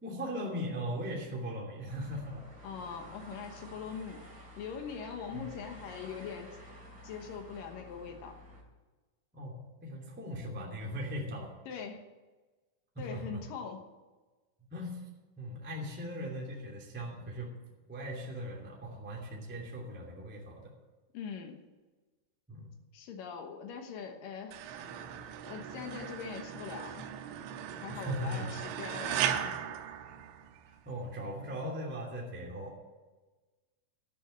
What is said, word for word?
欢乐米哦，我也吃菠萝蜜。啊、我很爱吃菠萝蜜，榴莲我目前还有点接受不了那个味道。哦，非常冲是吧？那个味道。对对，很冲。嗯，爱吃的人呢就觉得香，可是不爱吃的人呢，哇，完全接受不了那个味道的。嗯，嗯，是的，我但是呃呃，现在这边也吃不了，还好我不爱吃这个味道。哦，找不着对吧？在北欧。